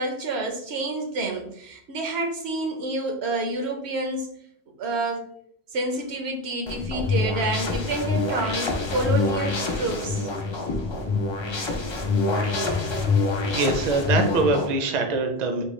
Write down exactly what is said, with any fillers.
cultures changed them. They had seen Eu- uh, Europeans' uh, sensitivity defeated and dependent on colonial troops. Yes, uh, that probably shattered the